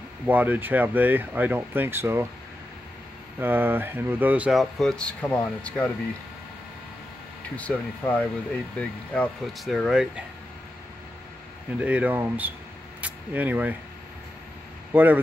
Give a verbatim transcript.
wattage have they? I don't think so. Uh, and with those outputs, come on, it's got to be two seventy-five with eight big outputs there, right? Into eight ohms. Anyway, whatever.